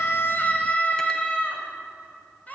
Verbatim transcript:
(no speech)